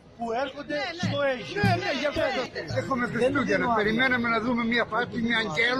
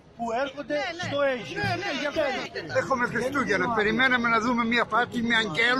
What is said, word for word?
που έρχονται ναι, ναι. στο Αίγυπτο. Ναι, ναι, Έχουμε Χριστούγεννα, περιμέναμε να δούμε μια πάτη με αγγέλους.